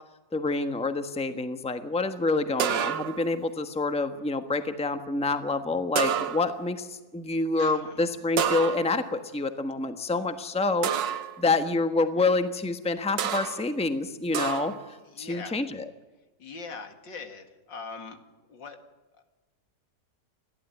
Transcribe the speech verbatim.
the ring or the savings? Like, what is really going on? Have you been able to sort of, you know, break it down from that level? Like, what makes you or this ring feel inadequate to you at the moment? So much so that you were willing to spend half of our savings, you know, to Yeah, change it. yeah, I did. Um, what